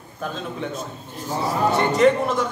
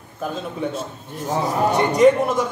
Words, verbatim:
তার জন্য খুলে দেওয়া যে কোনো